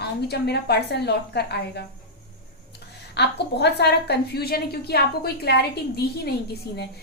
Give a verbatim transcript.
आऊंगी जब मेरा पर्सन लौट कर आएगा। आपको बहुत सारा कंफ्यूजन है क्योंकि आपको कोई क्लैरिटी दी ही नहीं किसी ने।